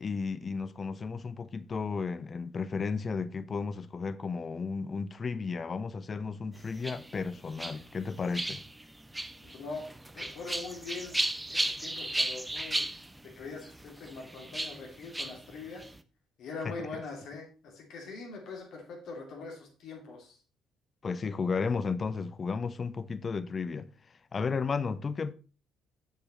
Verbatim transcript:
y, y nos conocemos un poquito en, en preferencia de qué podemos escoger como un, un trivia. Vamos a hacernos un trivia personal. ¿Qué te parece? No, recuerdo muy bien ese tiempo cuando tú te creías experto en Marco Antonio Regil con las trivias y eran muy buenas, ¿eh? Así que sí, me parece perfecto retomar esos tiempos. Pues sí, jugaremos entonces, jugamos un poquito de trivia. A ver, hermano, ¿tú qué